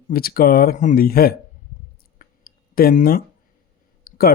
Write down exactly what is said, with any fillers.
ਵਿਚਕਾਰ ਹੁੰਦੀ ਹੈ। ਤਿੰਨ